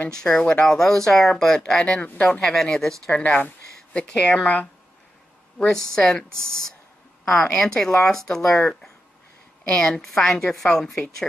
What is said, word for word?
I'm sure what all those are, but I didn't don't have any of this turned on. The camera, wrist sense, um, anti-lost alert, and find your phone feature.